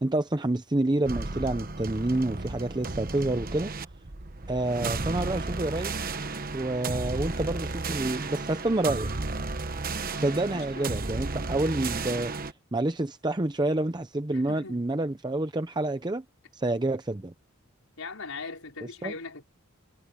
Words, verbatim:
أنت أصلًا حمستني ليه لمّا قُلت لي عن التنانين وفي حاجات لسه هتظهر وكده، آآ فأنا هاروح أشوفه قريب و وأنت برضه شوف ال بس هاستنى رأيك، صدّقني هيعجبك، يعني أنت حاول ب معلش تستحمل شوية لو أنت حسيت بالملل الملل في أول كام حلقة كده، بس هيعجبك صدّقني. يا عم أنا عارف، أنت ما فيش حاجة قشطة؟ منّك هت